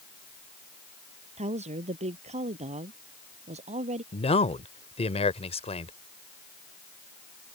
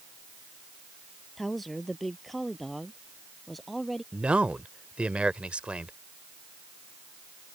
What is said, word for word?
Towser, the big collie dog, was already... Known, the American exclaimed.